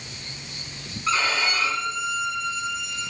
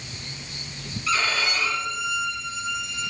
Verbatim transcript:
(no speech)